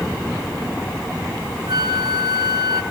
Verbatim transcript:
(no speech)